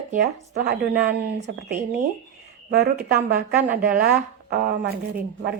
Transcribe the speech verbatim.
Ya, setelah adonan seperti ini, baru kita tambahkan adalah uh, margarin. Margarin